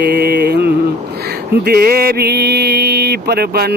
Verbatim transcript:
देवी परबन